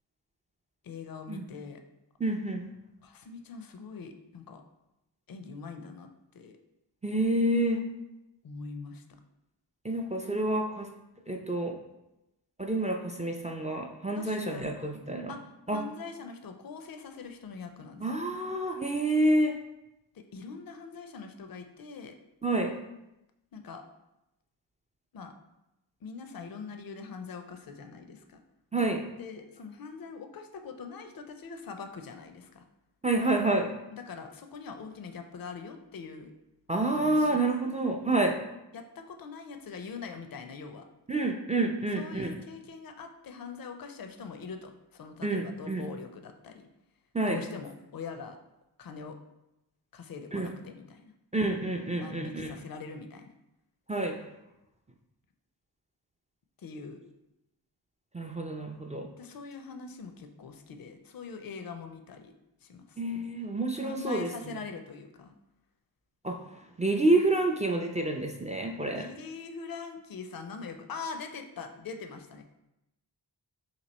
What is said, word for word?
映画をうん。見て、うん。うん。かすみちゃんすごいなんか演技うまいんだなってへえ。思いました。え、なんかそれはかす、えっと、有村架純さんが犯が罪者の役主役。みたいな。あ、あ、犯罪者の人を更生させる人の役なんですよ。ああ、へえ。で、いろんな犯罪者の人がいて、はい。なんか、まあ、皆さんいろんな理由で犯罪を犯すじゃないですか。はい。で、その犯罪を犯したことない人たちが裁くじゃないですか。はいはいはい。だからそこには大きなギャップがあるよっていうおああ、な話。るほど。はい。やったことないやつが言うなよみたいな、要は。うんうんうんそういううん。経験があって犯罪を犯しちゃう人もいると。その例えばうんう暴力だったり、ん。はい。どうしても親が金を稼いでこなくうんてみたいな、うんうん万引きさせうんられるみたいなっうん。はい。ていう、なるほどなるほど。でそういう話も結構好きで、そういう映画も見たりしまえす。ー、面考白そうえですね。させられるというか。あ、リリー・フランキーも出てるんですね、これ。リリー・フランキーさん何の役、ああー出てった出てましたね。